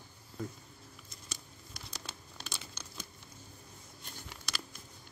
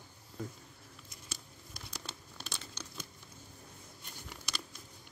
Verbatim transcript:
(no speech)